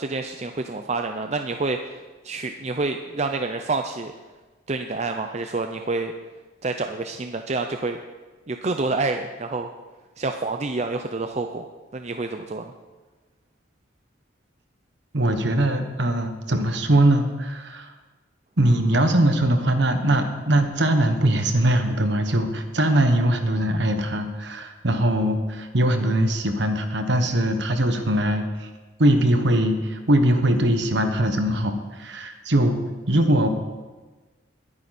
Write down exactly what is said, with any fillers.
这件事情会怎么发展呢？那你会去，你会让那个人放弃对你的爱吗？还是说你会再找一个新的？这样就会有更多的爱人，然后像皇帝一样有很多的后宫。那你会怎么做呢？我觉得，呃，怎么说呢？你你要这么说的话，那那那渣男不也是那样的吗？就渣男也有很多人爱他，然后也有很多人喜欢他，但是他就从来未必会未必会对喜欢他的人好。就如果